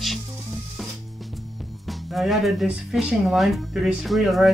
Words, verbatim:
catch. Now I added this fishing line to this reel right